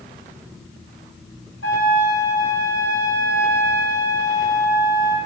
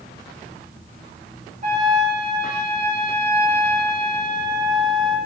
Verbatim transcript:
(no speech)